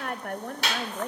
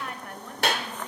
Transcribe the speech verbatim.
By one fine blade.